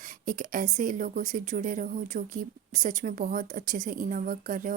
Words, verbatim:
एक ऐसे लोगों से जुड़े रहो जो कि सच में बहुत अच्छे से इनर वर्क कर रहे हो।